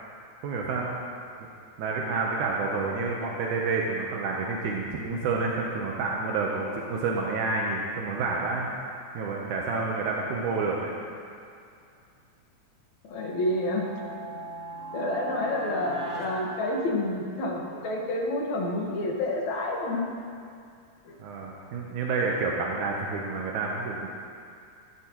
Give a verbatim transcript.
không hiểu sao là cái à với cả vừa rồi như bọn vê tê vê thì nó còn làm cái chương trình Trịnh Công Sơn ấy, thì nó tạo model của Trịnh Công Sơn bằng a i thì không có giải quá, nhưng mà tại sao người ta vẫn không hô được? Bởi vì tôi đã nói là, là, là cái trình thẩm cái cái môn thẩm mỹ thì dễ dãi mà. Ờ, nhưng đây là kiểu cảm giác của người ta cũng được